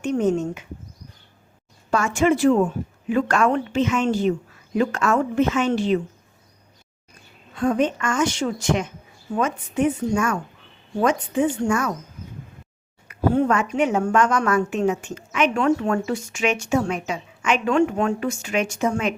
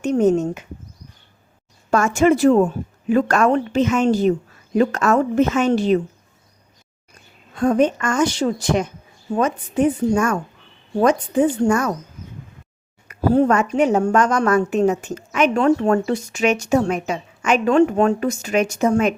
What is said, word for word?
The meaning. પાછળ જુઓ. Look out behind you. Look out behind you. હવે આ શું છે? What's this now? What's this now? હું વાતને લંબાવવા માંગતી નથી. I don't want to stretch the matter. I don't want to stretch the matter.